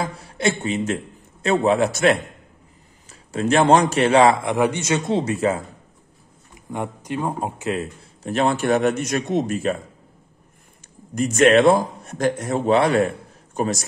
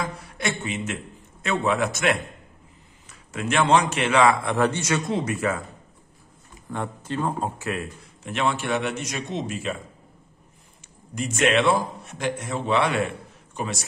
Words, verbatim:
e quindi è uguale a tre. Prendiamo anche la radice cubica, un attimo, ok, prendiamo anche la radice cubica di zero, beh, è uguale, come